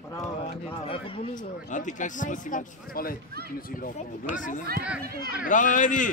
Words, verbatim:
Bravo, bravo. Ah, die krijgt ze met die met ballet. Die kunnen ze hier ook wel. Bravo, Eddie.